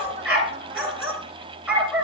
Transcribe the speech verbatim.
(no speech)